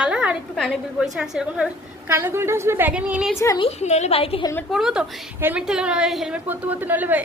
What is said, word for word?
আলা আর একটু কানের দুল পরেছি আর সেরকমভাবে কানের দুলটা আসলে ব্যাগে নিয়ে নিয়েছি আমি, নইলে বাইকে হেলমেট পরবো তো, হেলমেট ঠেলে হেলমেট পরতে পরতে নইলে